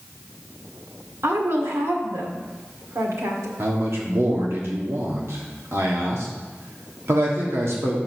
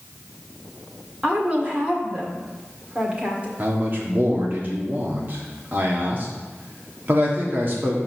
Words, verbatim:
I will have them, cried Cathy. How much more did you want? I asked, but I think I spoke